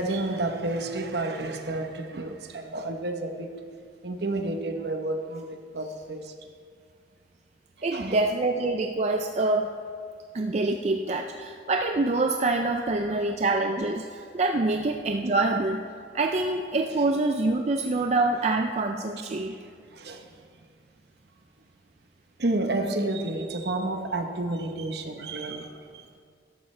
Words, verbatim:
Imagine the pastry parties, the trickiest. I'm always a bit intimidated by working with puff paste. It definitely requires a delicate touch, but it those kind of culinary challenges that make it enjoyable. I think it forces you to slow down and concentrate. Absolutely, it's a form of active meditation, really.